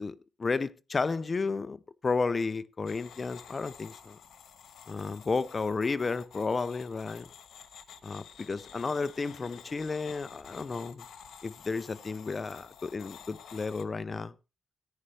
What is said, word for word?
to, ready to challenge you? Probably Corinthians. I don't think so. Uh, Boca or River, probably, right? Uh, because another team from Chile, I don't know if there is a team with a good, in good level right now.